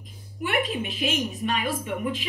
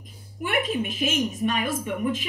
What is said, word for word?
Working machines, my husband would